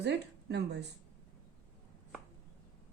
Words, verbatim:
numbers.